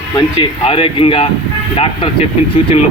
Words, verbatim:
మంచి ఆరోగ్యంగా డాక్టర్ చెప్పిన సూచనలు